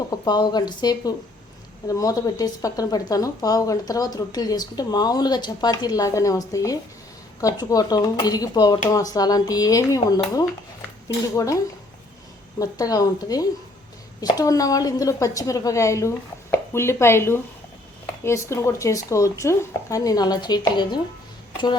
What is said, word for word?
ఒక పావు గంట సేపు మూత పెట్టేసి పక్కన పెడతాను. పావు గంట తర్వాత రొట్టెలు చేసుకుంటే మామూలుగా చపాతీలు లాగానే వస్తాయి. ఖర్చుకోవటం, ఇరిగిపోవటం అసలు అలాంటివి ఏమీ ఉండవు. పిండి కూడా మెత్తగా ఉంటుంది. ఇష్టం ఉన్న వాళ్ళు ఇందులో పచ్చిమిరపకాయలు, ఉల్లిపాయలు వేసుకుని కూడా చేసుకోవచ్చు, కానీ నేను అలా చేయట్లేదు. చూడండి.